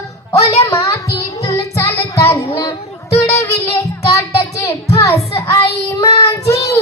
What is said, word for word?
ओल्या मातीतून चालताना तुडविले काटाचे फास आई माझी.